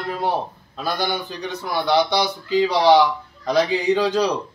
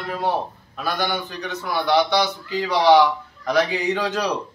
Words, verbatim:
మేము అన్నదానం స్వీకరిస్తున్నాం. దాత సుఖీ భవ. అలాగే ఈరోజు